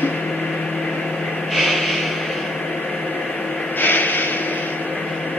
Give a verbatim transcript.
(no speech)